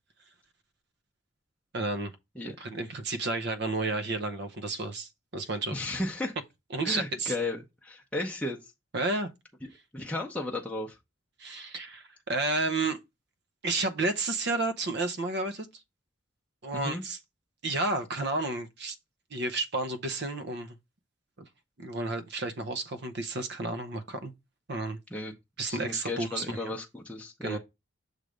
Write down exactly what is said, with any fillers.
Und dann, ja, im Prinzip sage ich einfach nur, ja, hier langlaufen, das war's. Das ist mein Job. Und Scheiß. Geil. Echt jetzt? Ja, ja. Wie, wie kam es aber da drauf? Ähm, ich habe letztes Jahr da zum ersten Mal gearbeitet. Und Mhm. ja, keine Ahnung. Wir sparen so ein bisschen, um, wir wollen halt vielleicht ein Haus kaufen, dies, das, keine Ahnung, mal gucken. Und dann ein Nö, bisschen zum extra Geld Bonus sparen immer machen. was Gutes. Genau. Ja.